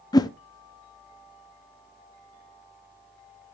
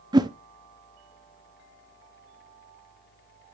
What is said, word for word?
(no speech)